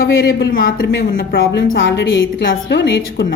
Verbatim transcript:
Variable మాత్రమే ఉన్న problems already eighth క్లాస్లో నేర్చుకున్నాం.